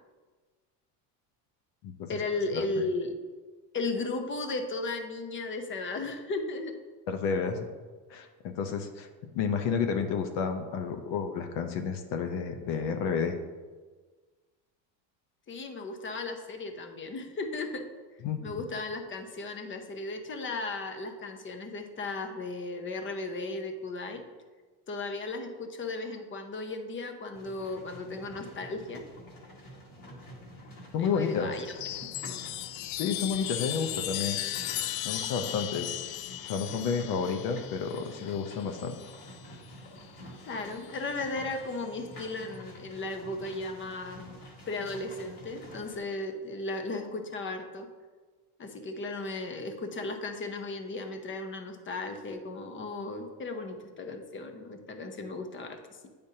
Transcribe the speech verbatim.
Entonces, Era el, pues lo de el, el grupo de toda niña de esa edad. Percebes. Entonces, me imagino que también te gustaban algo las canciones tal vez de, de R B D. Sí, me gustaba la serie también. Me Ujú. gustaban las canciones, la serie. De hecho, la- las canciones de estas de, de R B D, de Kudai, todavía las escucho de vez en cuando hoy en día cuando, cuando tengo nostalgia. Son muy Digo, digo, ay, yo- bonitas. Sí, son bonitas, a mí me gusta también. Me gusta bastante. O sea, no son de mis favoritas, pero sí me gustan bastante. claro, R B D era como mi estilo en, en la época ya más preadolescente, entonces la- las escuchaba harto. Así que claro, me, escuchar las canciones hoy en día me trae una nostalgia y como, oh, era bonita esta canción, o esta canción me gustaba harto, sí.